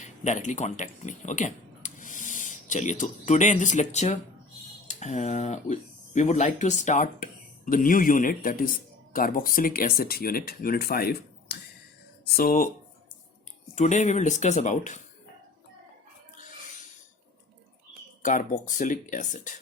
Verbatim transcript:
directly contact me. Okay, chaliye, so today in this lecture uh, we, we would like to start the new unit, that is carboxylic acid unit, unit five. So today we will discuss about carboxylic acid.